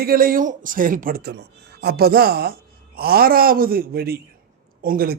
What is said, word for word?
வழிகளையும் செயல்படுத்தணும். அப்போ தான் ஆறாவது வழி உங்களுக்கு